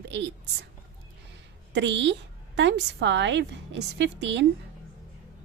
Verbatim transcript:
eight. three times five is fifteen.